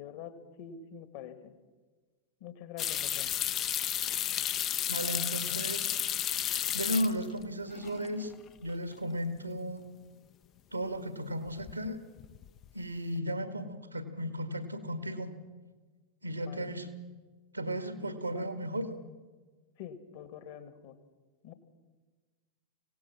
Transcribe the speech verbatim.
De verdad, sí, sí me parece. Muchas gracias, doctor. Vale, entonces, déjenme con mis asesores, yo les comento todo lo que tocamos acá y ya me pongo en contacto contigo y ya vale. Te aviso. ¿Te parece por correo mejor? Sí, por correo mejor.